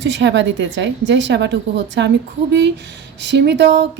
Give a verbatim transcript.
সেবা দিতে চাই, যে সেবাটুকু হচ্ছে আমি খুবই সীমিত